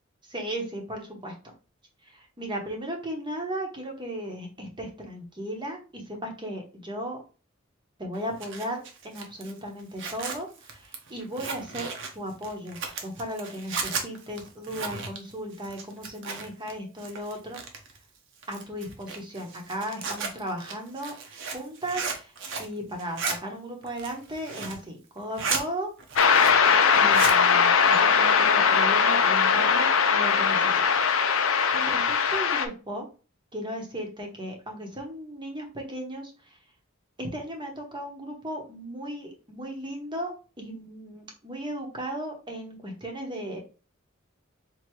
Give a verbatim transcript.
Sí, sí, por supuesto. Mira, primero que nada, quiero que estés tranquila y sepas que yo te voy a apoyar en absolutamente todo y voy a ser tu apoyo. Vos para lo que necesites, dudas, consultas de cómo se maneja esto, lo otro, a tu disposición. Acá estamos trabajando juntas y para sacar un grupo adelante es así, codo a codo. Y así que no tengas problema, preguntarme lo que necesites. Con respecto al grupo, quiero decirte que aunque son niños pequeños, este año me ha tocado un grupo muy, muy lindo y mm, muy educado en cuestiones de